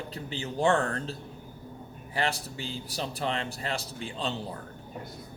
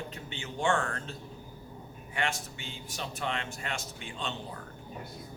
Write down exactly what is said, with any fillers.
what can be learned has to be, sometimes has to be unlearned.